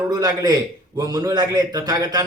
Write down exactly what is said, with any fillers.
आवडू लागले व म्हणू लागले तथागतांना